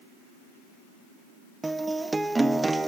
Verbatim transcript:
(no speech)